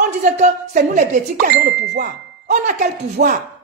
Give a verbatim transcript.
On disait que c'est nous les bêtises qui avons le pouvoir. On a quel pouvoir?